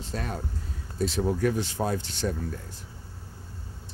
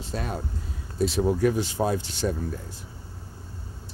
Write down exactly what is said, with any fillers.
out. They said, well, give us five to seven days.